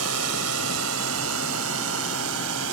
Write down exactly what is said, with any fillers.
(no speech)